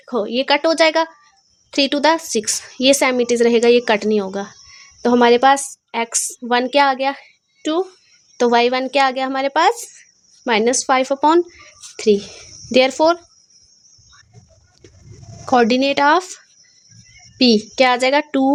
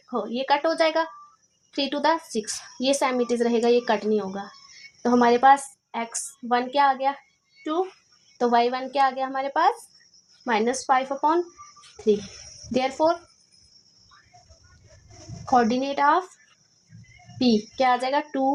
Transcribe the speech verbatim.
देखो ये कट हो जाएगा, थ्री टू द सिक्स, ये सेमिटीज रहेगा, ये कट नहीं होगा। तो हमारे पास एक्स वन क्या आ गया टू, तो वाई वन क्या आ गया हमारे पास minus five upon three. Therefore coordinate of P क्या आ जाएगा टू